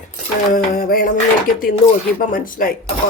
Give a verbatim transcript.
വേണമെന്ന് എനിക്ക് തിന്നു നോക്കിയപ്പോൾ മനസ്സിലായി. അപ്പോൾ